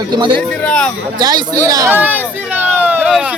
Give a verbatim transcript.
Jai Shriram.